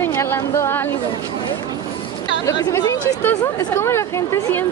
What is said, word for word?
Señalando algo. Lo que se me hace bien chistoso es como la gente siempre